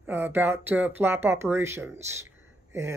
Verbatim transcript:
uh, about uh, flap operations. And